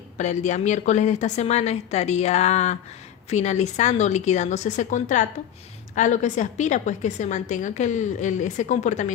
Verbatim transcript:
para el día miércoles de esta semana estaría finalizando, liquidándose ese contrato. A lo que se aspira, pues que se mantenga que el, el, ese comportamiento